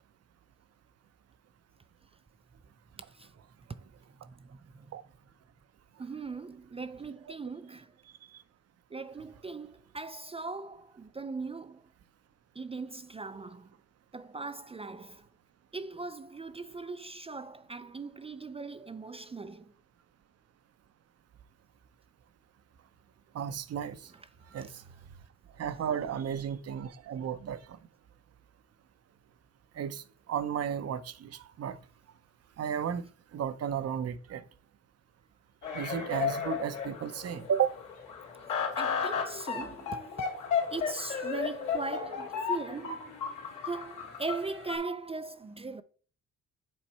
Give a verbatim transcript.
Hmm, let me think. Let me think. I saw the new Eden's drama, The Past Life. It was beautifully shot and incredibly emotional. Past lives. Yes, have heard amazing things about that one. It's on my watch list, but I haven't gotten around it yet. Is it as good as people say? I think so. It's very quiet film. Her- Every character's driven.